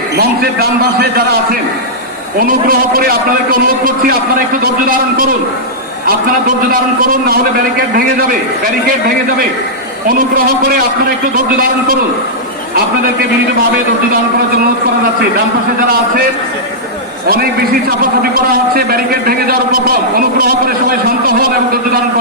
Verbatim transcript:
মঞ্চের ডান পাশে যারা আছেন অনুগ্রহ করে আপনাদেরকে অনুরোধ করছি, আপনারা একটু ধৈর্য ধারণ করুন, আপনারা ধৈর্য ধারণ করুন, না হলে ব্যারিকেড ভেঙে যাবে, ব্যারিকেড ভেঙে যাবে। অনুগ্রহ করে আপনারা একটু ধৈর্য ধারণ করুন, আপনাদেরকে বিনীতভাবে ধৈর্য ধারণ করার জন্য অনুরোধ করা যাচ্ছে। ডান পাশে যারা আছে অনেক বেশি চাপাচাপি করা হচ্ছে, ব্যারিকেড ভেঙে যাওয়ার প্রথম। অনুগ্রহ করে সবাই শান্ত হন এবং ধৈর্য ধারণ